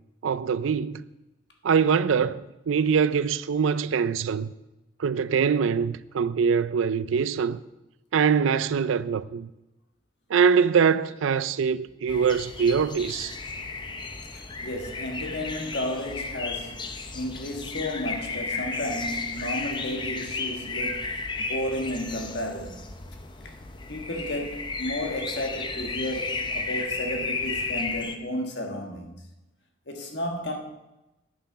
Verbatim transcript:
of the week. I wonder media gives too much attention to entertainment compared to education and national development, and if that has shaped viewers' priorities. Yes, entertainment coverage has increased so much that sometimes normal daily issues look boring in comparison. People get more excited to hear about celebrities than their own surroundings. It's not com-